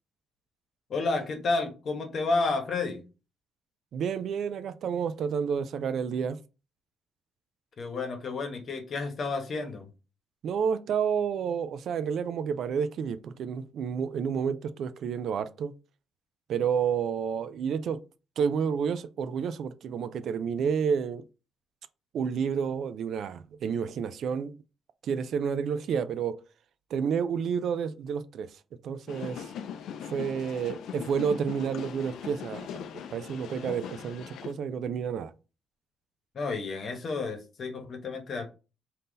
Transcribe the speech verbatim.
Hola, ¿qué tal? ¿Cómo te va, Freddy? Bien, bien, acá estamos tratando de sacar el día. Qué bueno, qué bueno. ¿Y qué, qué has estado haciendo? No he estado, o sea, en realidad como que paré de escribir, porque en, un mo- en un momento estuve escribiendo harto, pero, y de hecho estoy muy orgulloso, orgulloso porque como que terminé un libro de una, en mi imaginación quiere ser una trilogía, pero terminé un libro de, de los tres. Entonces, fue, es bueno terminar lo que uno empieza. A veces uno peca de empezar muchas cosas y no termina nada. No, y en eso estoy completamente de acuerdo.